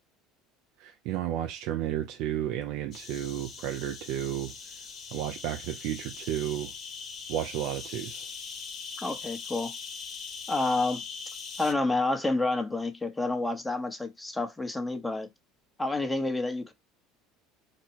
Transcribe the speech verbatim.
You know, I watched Terminator two, Alien two, Predator two. I watched Back to the Future two. Watched a lot of twos. Okay, cool. Um, I don't know, man. Honestly, I'm drawing a blank here because I don't watch that much like stuff recently. But um, anything maybe that you